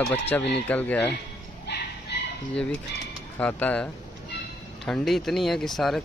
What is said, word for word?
बच्चा भी निकल गया है, ये भी खाता है। ठंडी इतनी है कि सारे